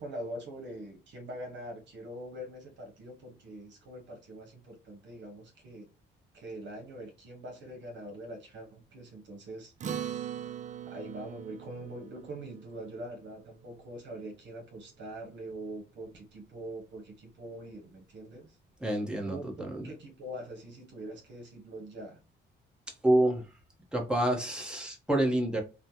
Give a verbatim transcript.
con la duda sobre quién va a ganar. Quiero verme ese partido porque es como el partido más importante, digamos, que, que del año, ver quién va a ser el ganador de la Champions. Entonces, ahí vamos, voy con, voy, voy con mis dudas. Yo la verdad tampoco sabría quién apostarle o por qué equipo, por qué equipo ir, ¿me entiendes? Entiendo ¿Tú, ¿Tú qué totalmente. equipo vas así si tuvieras que decirlo ya? Uh, Capaz por el Inter.